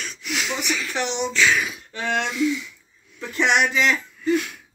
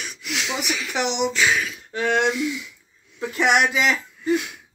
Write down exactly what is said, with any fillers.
What's it called? Um, Bacardi.